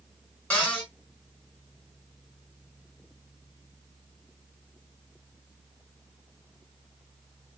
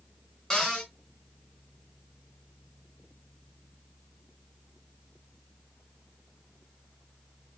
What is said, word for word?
(no speech)